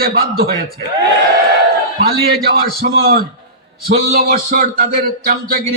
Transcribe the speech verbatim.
বাধ্য হয়েছে। পালিয়ে যাওয়ার সময় ষোলো বছর তাদের চামচাগিরি